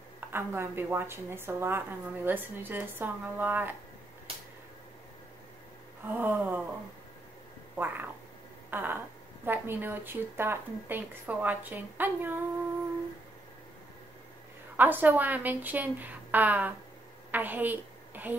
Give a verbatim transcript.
I'm going to be watching this a lot. I'm going to be listening to this song a lot. Oh, wow. Uh, let me know what you thought, and thanks for watching. Annyeong. Also, want to mention, uh, I hate